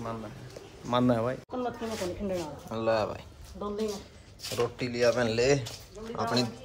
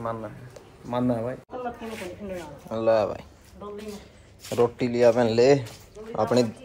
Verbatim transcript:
मानना है मानना है भाई। ले भाई रोटी लिया बहन ले अपनी